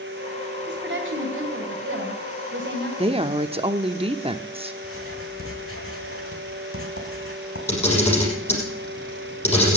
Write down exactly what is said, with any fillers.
Is production of good or ill, we say nothing. There, it's only defense.